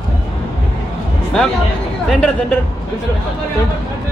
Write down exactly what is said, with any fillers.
ma'am centre centre